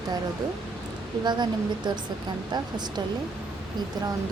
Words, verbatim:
ಇರೋದು ಇವಾಗ ನಿಮಗೆ ತೋರಿಸೋಕ್ಕೆ ಅಂತ ಫಸ್ಟಲ್ಲಿ ಈ ಥರ ಒಂದು